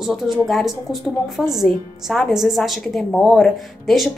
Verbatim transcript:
os outros lugares não costumam fazer, sabe? Às vezes acha que demora, deixa